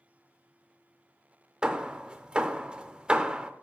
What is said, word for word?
(no speech)